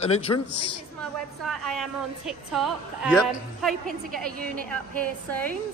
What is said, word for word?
an entrance. This is my website. I am on TikTok. Um, yep. Hoping to get a unit up here soon.